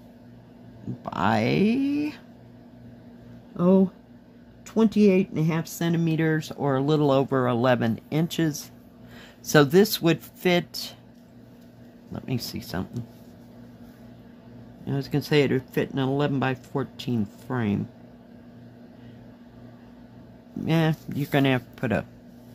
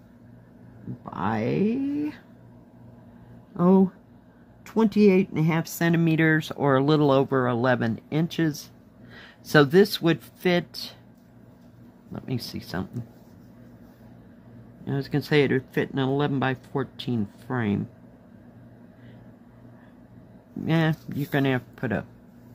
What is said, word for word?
by, oh, twenty-eight and a half centimeters, or a little over eleven inches. So this would fit, let me see something. I was going to say it would fit in an eleven by fourteen frame. Yeah, you're going to have to put a